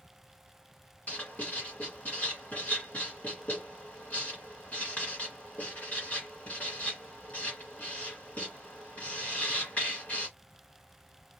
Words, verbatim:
(no speech)